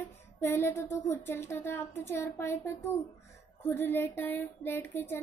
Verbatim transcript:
पहले तो तू खुद चलता था, अब तो चारपाई पे तू खुद लेटा है, लेट के चल।